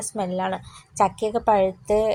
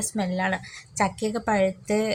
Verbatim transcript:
സ്മെല്ലാണ്. ചക്കയൊക്കെ പഴുത്ത്